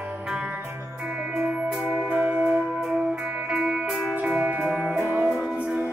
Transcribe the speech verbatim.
(no speech)